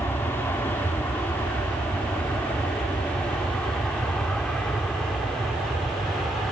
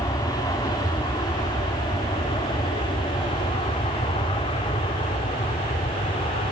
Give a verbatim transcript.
(no speech)